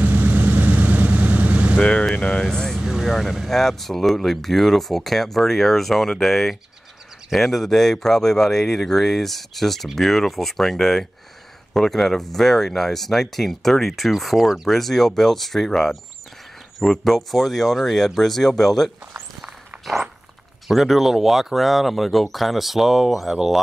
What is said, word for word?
Very nice. All right, here we are on an absolutely beautiful Camp Verde, Arizona day. End of the day, probably about eighty degrees. Just a beautiful spring day. We're looking at a very nice nineteen thirty-two Ford Brizio built street rod. It was built for the owner. He had Brizio build it. We're going to do a little walk around. I'm going to go kind of slow. I have a lot